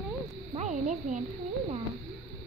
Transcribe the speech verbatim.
My name is Antonina.